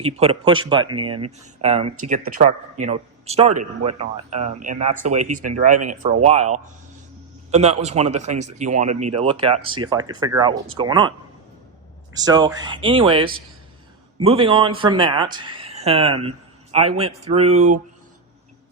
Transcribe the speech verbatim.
he put a push button in um, to get the truck, you know, started and whatnot. Um, and that's the way he's been driving it for a while. And that was one of the things that he wanted me to look at to see if I could figure out what was going on. So anyways, moving on from that, um, I went through